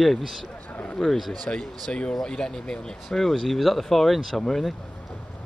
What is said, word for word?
Yeah, he's, where is he? So, so you're right. You don't need me on this. Where was he? He was at the far end somewhere, isn't he?